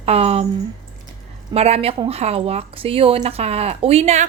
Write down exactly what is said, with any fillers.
um, marami akong hawak. So yun, naka, uwi na